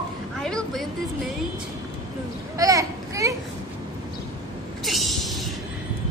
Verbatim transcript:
I will win this match. Okay, okay.